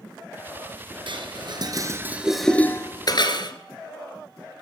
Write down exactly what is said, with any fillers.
(no speech)